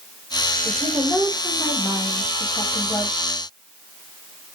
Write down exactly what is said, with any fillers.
To take a load from my mind, she softly wrote,